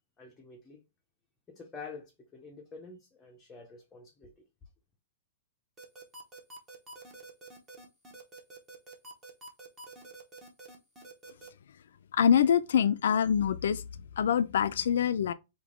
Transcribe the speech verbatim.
Ultimately, it's a balance between independence and shared responsibility. Another thing I have noticed about bachelor life